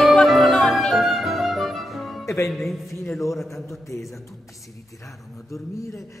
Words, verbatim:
Quattro nonni. E venne infine l'ora tanto attesa. Tutti si ritirarono a dormire